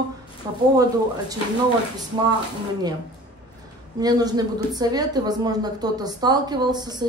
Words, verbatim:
по поводу очередного письма мне. Мне нужны будут советы, возможно, кто-то сталкивался с